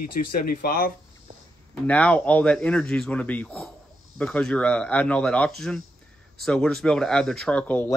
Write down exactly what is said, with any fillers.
two seventy-five. Now all that energy is going to be because you're uh, adding all that oxygen. So we'll just be able to add the charcoal